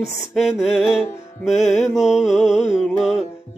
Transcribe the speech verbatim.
Sene men ağla